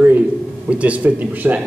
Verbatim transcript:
with this fifty percent